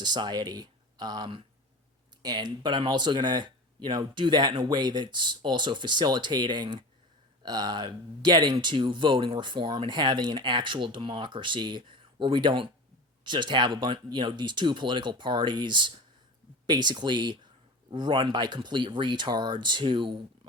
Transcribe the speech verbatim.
society. Um, and but I'm also going to, you know, do that in a way that's also facilitating uh, getting to voting reform and having an actual democracy where we don't just have a bunch, you know, these two political parties basically run by complete retards who